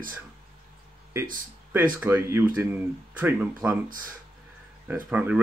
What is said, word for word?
It's basically used in treatment plants, and it's apparently